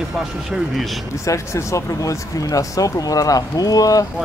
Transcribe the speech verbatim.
e faço o serviço. E você acha que você sofre alguma discriminação por morar na rua?